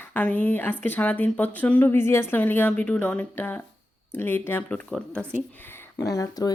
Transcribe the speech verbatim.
আমি আজকে সারাদিন প্রচণ্ড বিজি আসলাম, এলিগা ভিডিওটা অনেকটা লেটে আপলোড করতেছি, মানে রাত্র